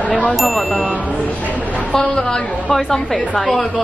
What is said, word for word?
你開心就得啦，開心得啦，開心肥細。